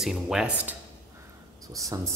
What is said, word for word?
facing west, so sunset.